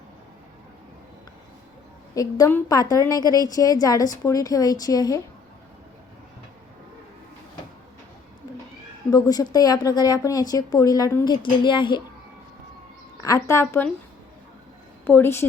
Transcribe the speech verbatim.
एकदम पातळ नाही करायची आहे, जाडच पोळी ठेवायची आहे। बघू शकता या प्रकारे आपण याची एक पोळी लाटून घेतलेली आहे। आता आपण पोळी शिज